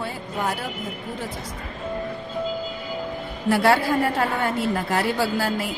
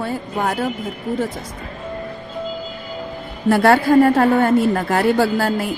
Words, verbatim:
वारं भरपूरच असतं. नगारखान्यात आलोय आणि नगारे बघणार नाही